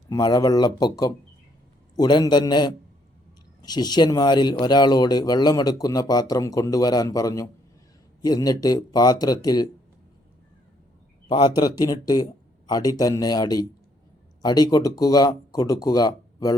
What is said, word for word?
മഴവെള്ളപ്പൊക്കം. ഉടൻ തന്നെ ശിഷ്യന്മാരിൽ ഒരാളോട് വെള്ളമെടുക്കുന്ന പാത്രം കൊണ്ടുവരാൻ പറഞ്ഞു. എന്നിട്ട് പാത്രത്തിൽ പാത്രത്തിനിട്ട് അടി തന്നെ അടി. അടി കൊടുക്കുക കൊടുക്കുക